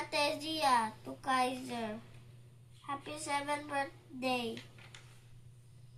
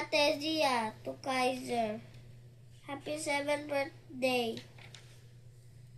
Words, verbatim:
Tezia to Kaiser. Happy seventh birthday.